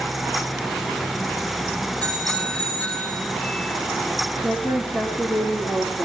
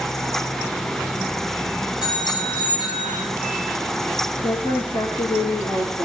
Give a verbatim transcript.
Second, calculating alpha.